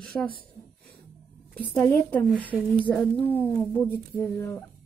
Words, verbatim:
Сейчас пистолетом еще и заодно будет